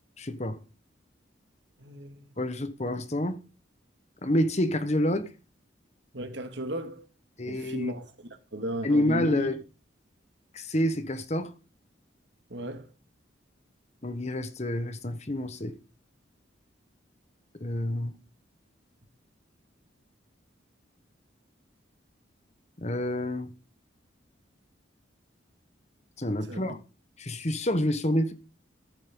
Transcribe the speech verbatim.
Je sais pas. Pas les autres pour l'instant. Un métier cardiologue Un cardiologue, et et financier d'un d'un animal, euh, pays. C, c'est castor. Ouais. Donc il reste, euh, reste un film en C. Euh, euh, Tiens, il y en a C'est à toi. plein. Je suis sûr que je vais sur Netflix.